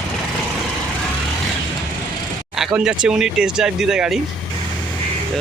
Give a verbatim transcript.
এখন যাচ্ছে উনি টেস্ট ড্রাইভ দিতে গাড়ি।